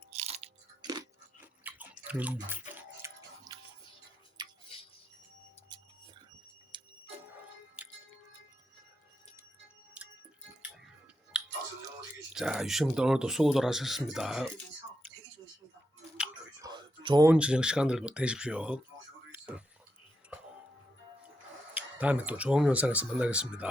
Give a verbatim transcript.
음. 자, 유시님들 오늘도 수고들 하셨습니다. 좋은 저녁 시간들 되십시오. 다음에 또 좋은 영상에서 만나겠습니다.